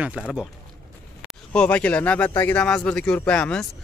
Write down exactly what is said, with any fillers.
Lari bor. Xo'p, akalar, navbatdagi damazbirni ko'rib qo'yamiz.